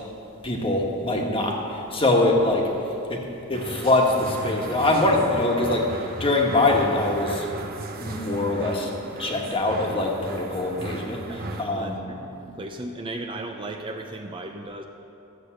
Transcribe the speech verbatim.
people might not. So it like it, it floods the space. I'm one of them, you know, because like during Biden, I was more or less checked out of like political engagement. Um, Listen, and even I don't like everything Biden does.